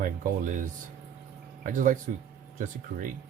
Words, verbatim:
My goal is, I just like to just to create.